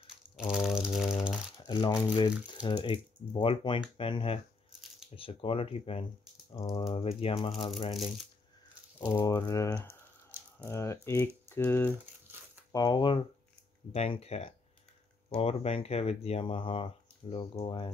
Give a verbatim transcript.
और along with एक ball point pen है, इट्स अ क्वालिटी पेन और विद यामाहा ब्रांडिंग, और एक पावर बैंक है, पावर बैंक है विद यामाहा लोगो एंड